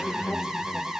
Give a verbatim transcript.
(no speech)